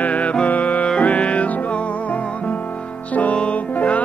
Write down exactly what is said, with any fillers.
ever is gone, so